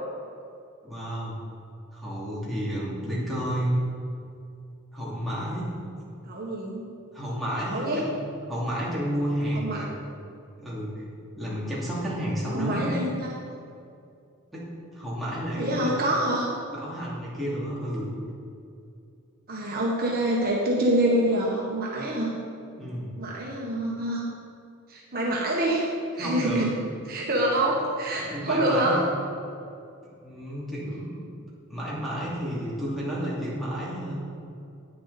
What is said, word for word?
Wow, Hậu thì um, để coi. Hậu mãi. Hậu gì? Hậu mãi Hậu gì? Hậu mãi trong mua Hậu hàng mà. mãi. Ừ, là mình chăm sóc khách hàng xong Hậu đó. mãi là gì ta? Nó- Hậu mãi là Vậy hả, có hả? bảo hành này kia rồi đó. Ừ. À ok, tại tôi chưa nghe bao giờ. Hậu mãi hả? Ừ. Mãi hả? Mãi mãi đi. Không được. Được không? Không Mãi được mãi. hả? Ừ, thì mãi mãi thì tôi phải nói là giữ mãi hả?